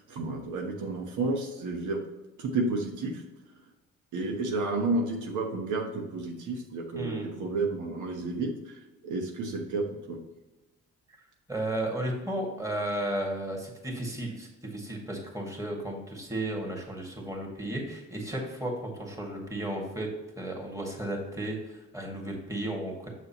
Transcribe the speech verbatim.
Enfin, aimer ton enfance, c'est, je veux dire, tout est positif. Et, et généralement, on dit, tu vois, qu'on garde que le positif, c'est-à-dire que les Hmm. problèmes, on, on les évite. Est-ce que c'est le cas pour toi? Euh, honnêtement, euh, c'était difficile, c'était difficile parce que comme, je- comme tu sais, on a changé souvent le pays et chaque fois quand on change le pays, en fait, euh, on doit s'adapter à un nouvel pays. On,